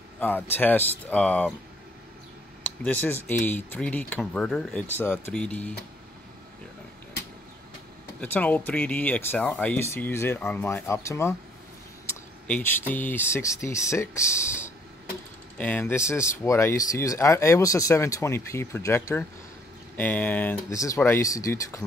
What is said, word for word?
uh, test. Um, this is a three D converter. It's a three D. It's an old three D X L. I used to use it on my Optima H D sixty-six, and this is what I used to use. I, it was a seven twenty p projector, and this is what I used to do to convert